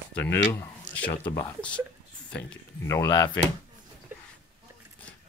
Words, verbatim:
The new, shut the box. Thank you. No laughing.